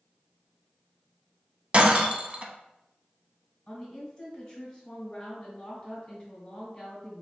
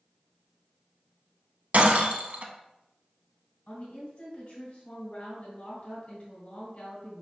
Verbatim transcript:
On the instant the troop swung round and locked up into a long galloping